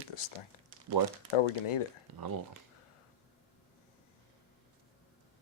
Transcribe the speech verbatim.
this thing? What? How are we gonna eat it? I don't know.